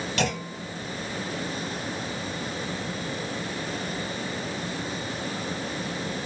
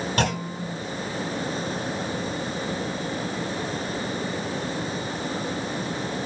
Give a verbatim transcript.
(no speech)